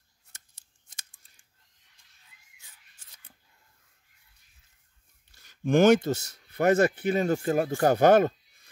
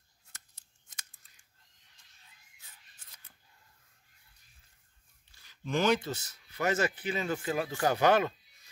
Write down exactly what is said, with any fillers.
Muitos faz aquilo do, do cavalo